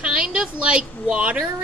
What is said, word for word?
kind of like water